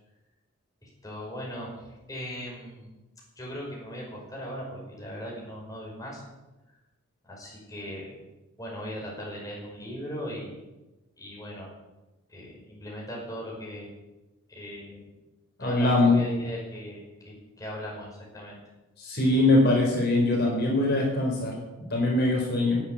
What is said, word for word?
Listo, bueno, em, yo creo que me voy a acostar ahora porque la verdad que no, no doy más. Así que, bueno, voy a tratar de leerme un libro y, y bueno, eh, implementar todo lo que, eh, toda la lluvia Hablamos. de ideas que, que, que hablamos exactamente. Sí, me parece bien. Yo también voy a ir a descansar. También me dio sueño.